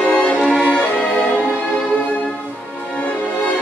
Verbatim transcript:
(no speech)